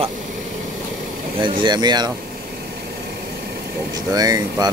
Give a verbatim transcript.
Yan si Ami ano. Huwag sa tayong